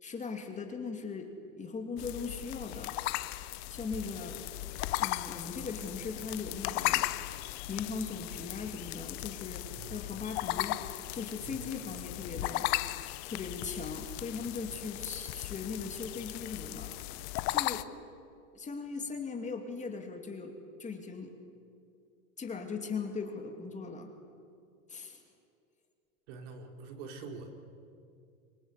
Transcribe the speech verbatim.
实打实的，真的是以后工作中需要的。像那个，嗯，我们这个城市它有那个民航总局啊什么的，就是还有航八局，就是飞机行业特别的特别的强，所以他们就去学那个修飞机什么的，就相当于三年没有毕业的时候就有就已经基本上就签了对口的工作了。对啊，那我如果是我